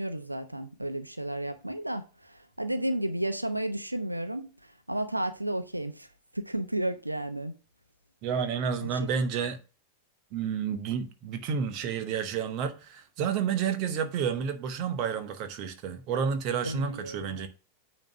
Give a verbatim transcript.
düşünüyoruz zaten öyle bir şeyler yapmayı da. Ha dediğim gibi yaşamayı düşünmüyorum ama tatile okeyim. Sıkıntı yok yani. Yani en azından bence hmm, dü- bütün şehirde yaşayanlar zaten bence herkes yapıyor ya. Millet boşuna mı bayramda kaçıyor işte. Oranın telaşından kaçıyor bence.